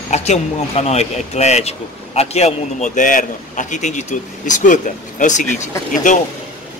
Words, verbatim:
Aqui é um, um canal eclético, aqui é o mundo moderno, aqui tem de tudo. Escuta, é o seguinte, então